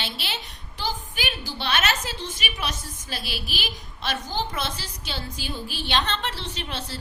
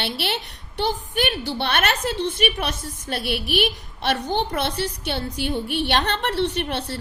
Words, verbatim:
आएंगे तो फिर दोबारा से दूसरी प्रोसेस लगेगी और वो प्रोसेस कौन सी होगी, यहाँ पर दूसरी प्रोसेस